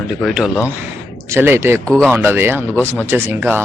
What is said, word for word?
ఇంటికి పోయేటోళ్ళం చలి అయితే ఎక్కువగా ఉండదు, అందుకోసం వచ్చేసి ఇంకా